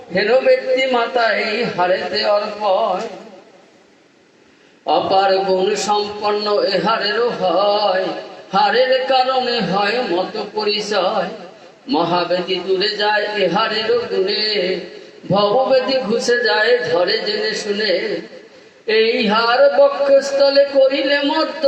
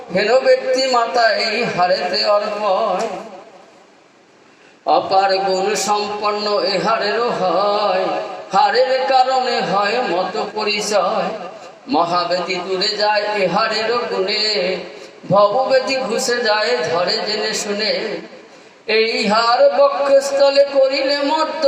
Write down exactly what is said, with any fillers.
হেন ব্যক্তি মাতাই হারেতে অর্পণ, অপার গুণ সম্পন্ন এ হারেরও হয়, হারের কারণে হয় মত পরিচয়। মহাবেদী দূরে যায় এ হারেরও গুণে, ভববেদী ঘুষে যায় ধরে জেনে শুনে। এই হার বক্ষস্থলে করিলে মত